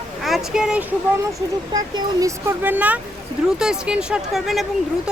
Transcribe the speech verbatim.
আজকের এই সুবর্ণ সুযোগটা কেউ মিস করবেন না, দ্রুত স্ক্রিনশট করবেন এবং দ্রুত